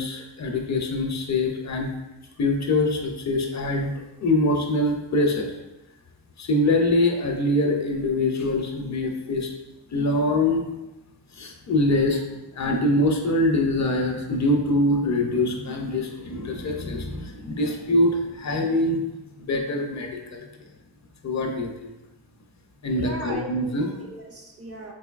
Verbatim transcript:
education, shape, and future success and emotional pressure. Similarly, earlier individuals may face long less and emotional desires due to reduced families intersections dispute having better medical care. So what do you think? In the Yeah, I conclusion, think yes, yeah.